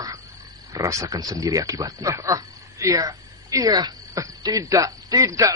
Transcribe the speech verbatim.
Rasakan sendiri akibatnya. Iya, iya. Tidak, tidak,